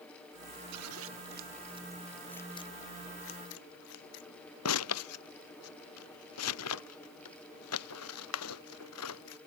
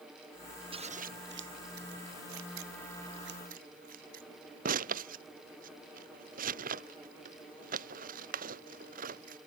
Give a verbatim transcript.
(no speech)